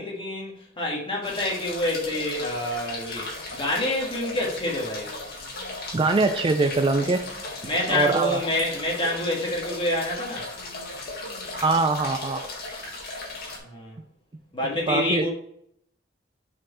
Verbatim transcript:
लेकिन हाँ इतना पता है कि वो ऐसे गाने फिल्म के अच्छे थे भाई, गाने अच्छे थे फिल्म के। मैं चाहता हूँ मैं मैं चाहूँ ऐसे करके कोई गाना था ना। हाँ हाँ हाँ बाद में तेरी